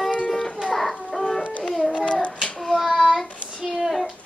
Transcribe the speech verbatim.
What's your